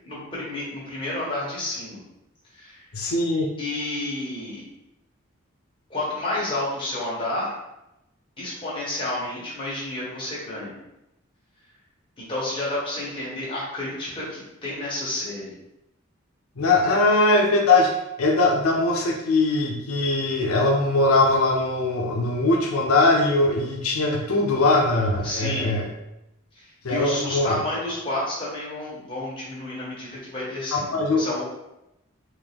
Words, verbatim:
no, prime, no primeiro andar de cima. Sim. E quanto mais alto o seu andar, exponencialmente mais dinheiro você ganha. Então já dá para você entender a crítica que tem nessa série. Na, ah, é verdade. É da, da moça que, que ela morava lá no, no último andar e, e tinha tudo lá. Na, Sim. É, e os, os tamanhos dos quartos também vão, vão diminuir na medida que vai descendo. Ah, eu... São